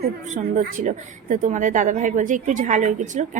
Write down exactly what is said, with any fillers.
খুব সুন্দর ছিল। তো তোমাদের দাদাভাই বলছে একটু ঝাল হয়ে গেছিলো,